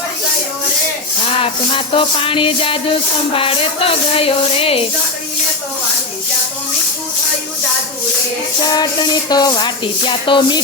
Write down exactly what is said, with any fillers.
હાથમાં તો પાણી જાજુ સંભાળે તો ગયો રે, ચટણી તો વાટી ત્યાં તો મીઠું